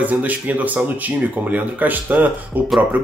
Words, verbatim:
fazendo a espinha dorsal no time, como Leandro Castan, o próprio